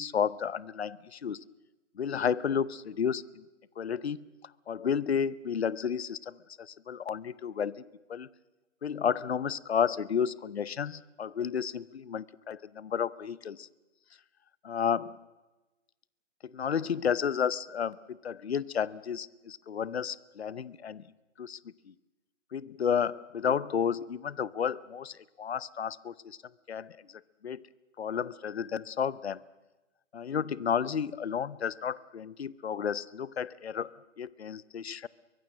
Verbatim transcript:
solve the underlying issues? Will hyperloops reduce inequality, or will they be luxury system accessible only to wealthy people? Will autonomous cars reduce congestions, or will they simply multiply the number of vehicles? Uh, Technology dazzles us uh, with the real challenges is governance, planning, and inclusivity. With the, without those, even the world most advanced transport system can exacerbate problems rather than solve them. Uh, you know, technology alone does not guarantee progress. Look at aer- airplanes; they shrink